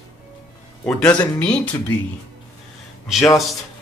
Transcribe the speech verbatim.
or doesn't need to be just